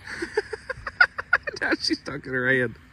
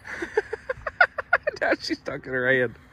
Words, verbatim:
Now she's stuck in her hand.